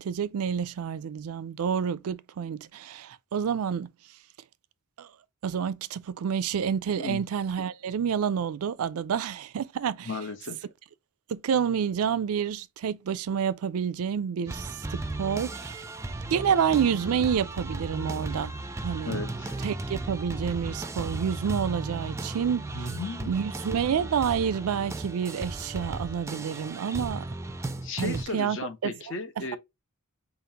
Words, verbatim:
bitecek, neyle şarj edeceğim? Doğru, good point. O zaman o zaman kitap okuma işi, entel entel hayallerim yalan oldu adada. Maalesef. Sık, sıkılmayacağım bir, tek başıma yapabileceğim bir spor. Gene ben yüzmeyi yapabilirim orada. Hani Evet. tek yapabileceğim bir spor yüzme olacağı için Hı hı. yüzmeye dair belki bir eşya alabilirim ama Şey hani soracağım kıyafet peki, e,